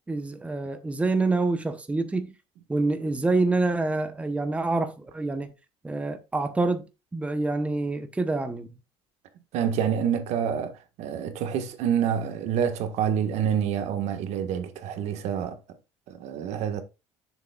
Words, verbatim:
إز... آه، ازاي ان انا اقوي شخصيتي، وان ازاي ان انا آه، يعني اعرف يعني آه، اعترض ب- يعني كده يعني. فهمت، يعني أنك آه، تحس أن لا تقال للأنانية أو ما إلى ذلك، هل ليس آه، هذا